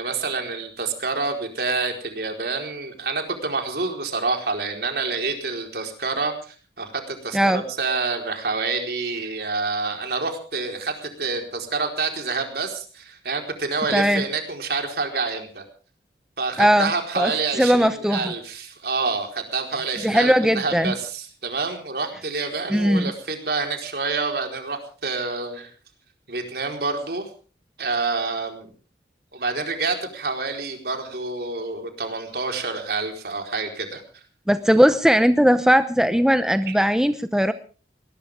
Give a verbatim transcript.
مثلا التذكرة بتاعة اليابان أنا كنت محظوظ بصراحة، لأن أنا لقيت التذكرة، أخدت التذكرة اه. بسعر حوالي آه، أنا رحت خدت التذكرة بتاعتي ذهاب بس، يعني أنا كنت ناوي ألف تمام. هناك ومش عارف هرجع إمتى، فأخدتها اه، بحوالي فسيبها عشرين مفتوحة. ألف اه خدتها بحوالي دي عشرين حلوة ألف ذهاب جدا. بس. تمام، ورحت اليابان امم. ولفيت بقى هناك شوية، وبعدين رحت آه، فيتنام برضو. آه، وبعدين رجعت بحوالي برضو تمنتاشر ألف أو حاجة كده. بس بص، يعني انت دفعت تقريبا أربعين في طيران.